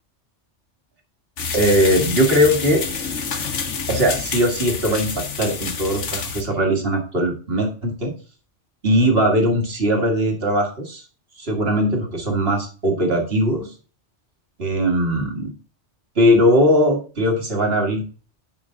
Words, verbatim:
Eh, yo creo que, o sea, sí o sí esto va a impactar en todos los trabajos que se realizan actualmente y va a haber un cierre de trabajos, seguramente los que son más operativos, em, pero creo que se van a abrir